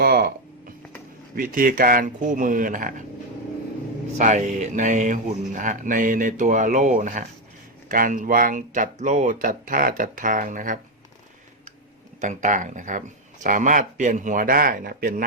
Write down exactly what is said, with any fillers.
ก็วิธีการคู่มือนะฮะใส่ในหุ่นนะฮะในในตัวโล่นะฮะการวางจัดโล่จัดท่าจัดทางนะครับต่างๆนะครับสามารถเปลี่ยนหัวได้นะเปลี่ยน